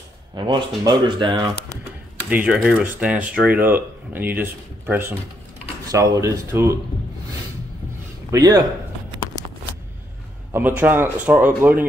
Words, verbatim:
And once the motor's down, these right here will stand straight up and you just press them. That's all it is to it. But yeah, I'm gonna try to start uploading